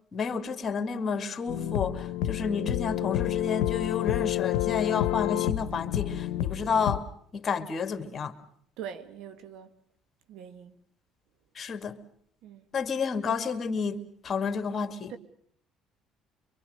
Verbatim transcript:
没有之前的那么舒服，就是你之前同事之间就又认识了，现在又要换个新的环境，你不知道你感觉怎么样？对，也有这个原因。是的，嗯，那今天很高兴跟你讨论这个话题。对。